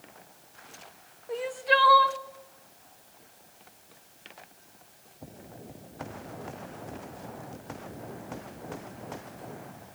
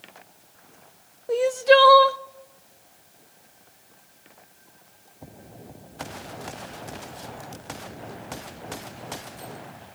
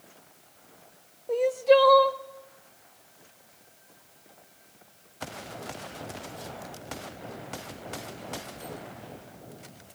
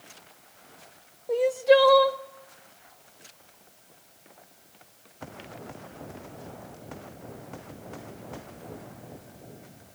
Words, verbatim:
Please don't.